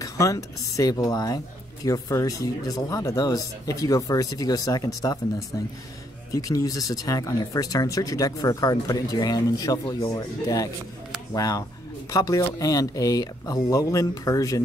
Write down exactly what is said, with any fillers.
Cunt Sableye. If you go first, you, there's a lot of those. If you go first, if you go second, stuff in this thing. If you can use this attack on your first turn, search your deck for a card and put it into your hand and shuffle your deck. Wow. Popplio and a, a Alolan Persian.